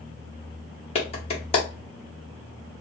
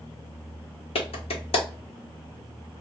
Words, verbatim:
(no speech)